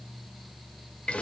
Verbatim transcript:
(no speech)